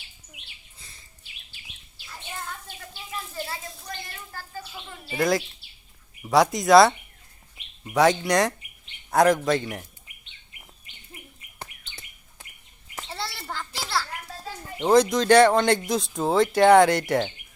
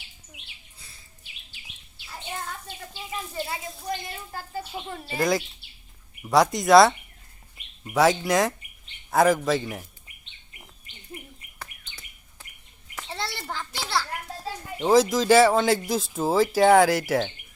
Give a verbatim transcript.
এটা লাইক ভাতিজা বাইক নে আর এক বাইক নে ওই দুইটা অনেক দুষ্টু ওইটা আর এইটা